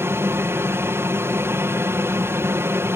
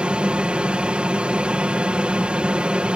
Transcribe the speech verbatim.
(no speech)